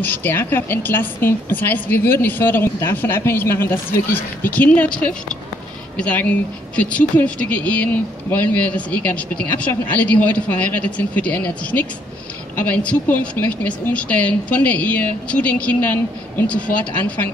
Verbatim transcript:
stärker entlasten. Das heißt, wir würden die Förderung davon abhängig machen, dass es wirklich die Kinder trifft. Wir sagen, für zukünftige Ehen wollen wir das Ehegattensplitting abschaffen. Alle, die heute verheiratet sind, für die ändert sich nichts. Aber in Zukunft möchten wir es umstellen von der Ehe zu den Kindern und sofort anfangen,